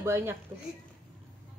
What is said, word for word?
Banyak tuh.